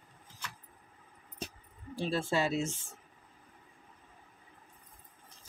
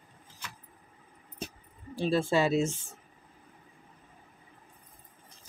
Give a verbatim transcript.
இந்த sarees.